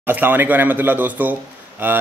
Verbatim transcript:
अस्सलाम वालेकुम रहमतुल्लाह दोस्तों।